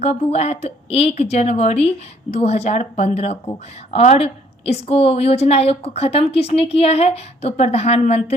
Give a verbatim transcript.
कब हुआ है? तो एक जनवरी दो हज़ार पंद्रह को। और इसको योजना आयोग को ख़त्म किसने किया है? तो प्रधानमंत्री